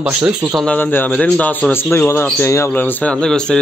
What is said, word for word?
başladık. Sultanlardan devam edelim. Daha sonrasında yuvadan atlayan yavrularımız falan da gösteriyor.